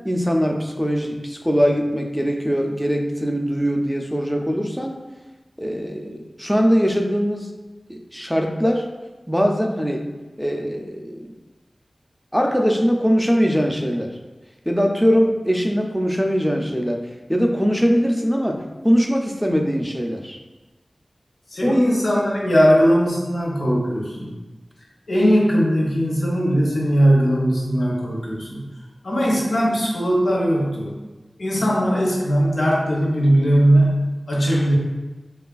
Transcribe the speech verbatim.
insanlar psikoloji, psikoloğa gitmek gerekiyor, gereksinimi duyuyor diye soracak olursan e, şu anda yaşadığımız şartlar bazen hani e, arkadaşınla konuşamayacağın şeyler ya da atıyorum eşinle konuşamayacağın şeyler ya da konuşabilirsin ama konuşmak istemediğin şeyler. Seni insanların yargılamasından korkuyorsun. En yakındaki insanın bile seni yargılamasından korkuyorsun. Ama eskiden psikologlar yoktu. İnsanlar eskiden dertlerini birbirlerine açabilir.